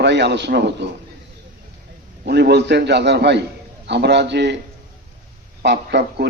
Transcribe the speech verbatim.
প্রায় আলোচনা হতো। উনি বলতেন যে আদার ভাই, আমরা যে পাপ টাপ করি